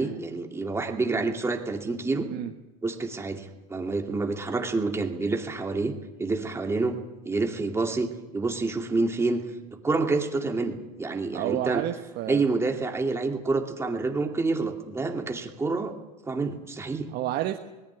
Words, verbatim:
يعني يبقى واحد بيجري عليه بسرعه ثلاثين كيلو مم. وسكتس عادي، ما, ما بيتحركش من مكانه، بيلف حواليه يلف حوالينه يلف يباصي يبص يشوف مين فين. الكرة ما كانتش بتقطع منه، يعني يعني انت عارف اي مدافع اي لعيب الكرة بتطلع من رجله ممكن يغلط، ده ما كانش الكرة تطلع منه مستحيل. هو عارف